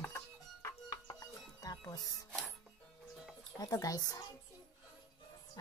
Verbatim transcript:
Tapos, ito guys.